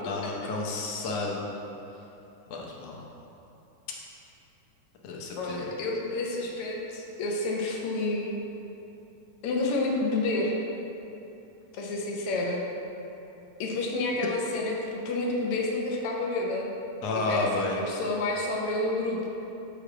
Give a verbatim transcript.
Cansado. Mas não. Sempre Olha, tive... eu, nesse aspecto, eu sempre fui. Eu nunca fui muito de beber, para ser sincera. E depois tinha aquela cena que, por muito que bebesse, nunca ficava bêbada. Ah, tipo, era sempre a pessoa mais sóbria do grupo.